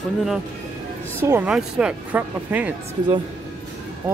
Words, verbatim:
And then I saw him, I just about crapped my pants because I